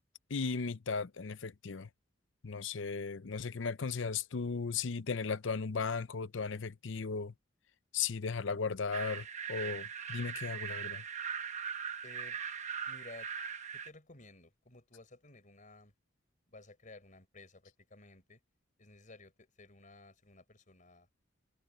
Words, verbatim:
y mitad en efectivo. No sé, no sé qué me aconsejas tú, si tenerla toda en un banco, toda en efectivo, si dejarla guardar o dime qué hago, la verdad. Eh, Mira, ¿qué te recomiendo? Como tú vas a tener una, vas a crear una empresa prácticamente, es necesario te- ser una, ser una persona